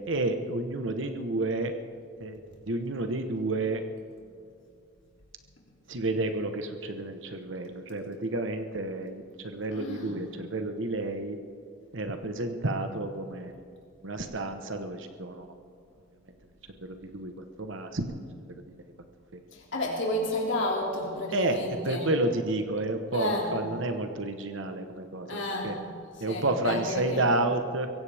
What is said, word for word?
e ognuno dei due, eh, di ognuno dei due si vede quello che succede nel cervello, cioè praticamente il cervello di lui e il cervello di lei è rappresentato come una stanza dove ci sono ovviamente nel cervello di lui quattro maschi e nel cervello di lei quattro femmine. Vabbè, tipo Inside Out praticamente. Eh, per quello ti dico, è un po', eh. non è molto originale come cosa, eh, perché sì, è un po' fra Inside Out